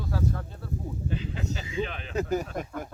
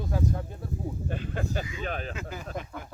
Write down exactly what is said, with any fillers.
Das geht fort. Ja, ja.